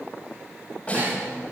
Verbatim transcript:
(no speech)